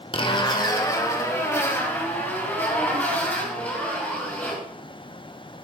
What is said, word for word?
(no speech)